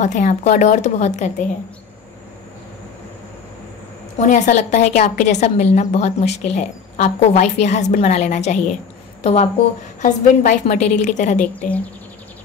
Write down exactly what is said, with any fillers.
बहुत हैं, आपको अडोर तो बहुत करते हैं। उन्हें ऐसा लगता है कि आपके जैसा मिलना बहुत मुश्किल है, आपको वाइफ या हस्बैंड बना लेना चाहिए, तो वो आपको हस्बैंड वाइफ मटेरियल की तरह देखते हैं।